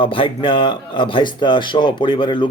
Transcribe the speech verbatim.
ভাইগনা ভাইস্তা সহ পরিবারের লোক